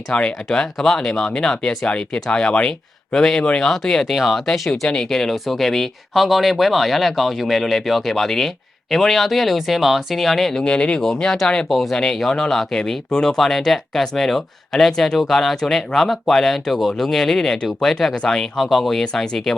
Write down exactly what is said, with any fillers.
ထားတဲ့အတွက်ကမ္ဘာအလယ်မှာမျက်နှာပြက်စရာတွေဖြစ်ထားရပါတယ်။ Robin Amorim ကသူ့ရဲ့အသင်းဟာအသက်ရှူကျပ်နေခဲ့တယ်လို့ဆိုခဲ့ပြီးဟောင်ကောင်နယ်ပွဲမှာရလက်ကောင်းယူမယ်လို့လည်းပြောခဲ့ပါသေးတယ်။ Amorim ကသူ့ရဲ့လူစင်းမှာစီနီယာနဲ့လူငယ်လေးတွေကိုမျှတတဲ့ပုံစံနဲ့ရောနှောလာခဲ့ပြီး Bruno Fernandes, Casemiro, Alejandro Garnacho နဲ့ Ramat Quailán တို့ကိုလူငယ်လေးတွေနဲ့အတူပွဲထွက်ကစားရင်ဟောင်ကောင်ကိုရင်ဆိုင်စေခဲ့